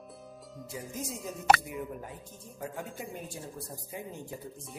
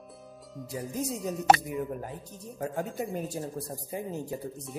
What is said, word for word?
जल्दी से जल्दी इस वीडियो को लाइक कीजिए और अभी तक मेरे चैनल को सब्सक्राइब नहीं किया तो इस